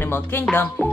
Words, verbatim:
Animal Kingdom